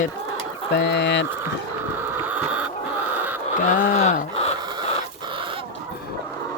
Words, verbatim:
ดแปดเก้า